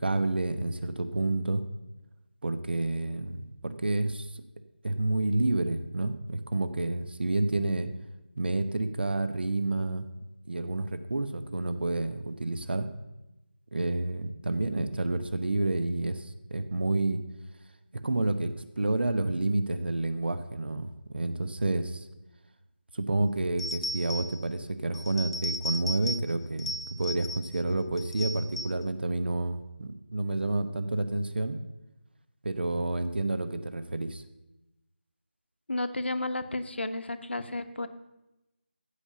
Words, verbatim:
cable en cierto punto, porque, porque es, es muy libre, ¿no? Es como que si bien tiene métrica, rima y algunos recursos que uno puede utilizar, eh, también está el verso libre y es, es muy, es como lo que explora los límites del lenguaje, ¿no? Entonces, supongo que, que si a vos te parece que Arjona te conmueve, creo que, que podrías considerarlo poesía. Particularmente a mí no, no me llama tanto la atención, pero entiendo a lo que te referís. ¿No te llama la atención esa clase de poesía?